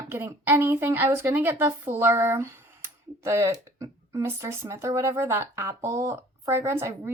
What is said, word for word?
getting anything. I was gonna get the Fleur, the Mister Smith or whatever, that apple fragrance. I really